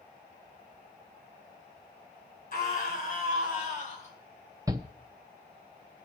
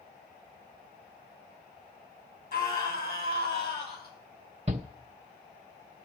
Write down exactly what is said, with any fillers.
(no speech)